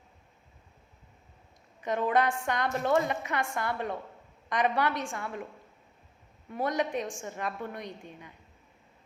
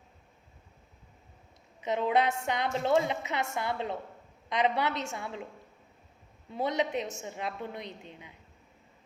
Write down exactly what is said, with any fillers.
करोड़ा सांभ लो, लखां सांभ लो, अरबां भी सांभ लो, मुल ते उस रब नूं ही देना है।